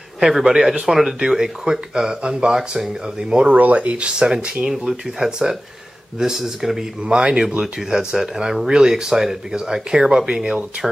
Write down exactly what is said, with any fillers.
Hey everybody, I just wanted to do a quick uh, unboxing of the Motorola H seventeen Bluetooth headset. This is going to be my new Bluetooth headset, and I'm really excited because I care about being able to turn